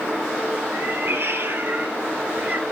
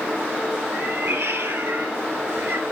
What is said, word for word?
(no speech)